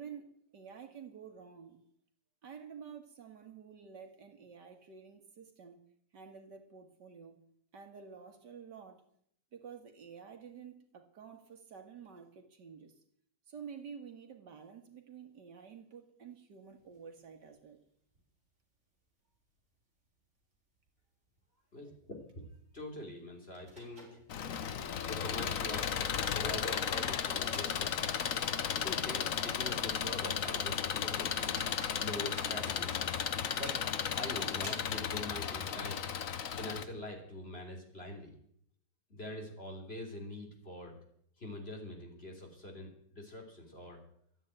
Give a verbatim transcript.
When A I can go wrong, I read about someone who let an A I trading system handle their portfolio and they lost a lot because the A I didn't account for sudden market changes. So maybe we need a balance between A I input and human oversight as well. Means, totally, means I think it reminds me of another artificial intelligence. People think it will control us with music, laws, taxes. But I would not give them my entire financial life to manage blindly. There is always a need for human judgment in case of sudden disruptions or